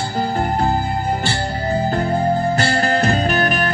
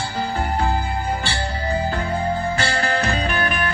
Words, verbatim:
(no speech)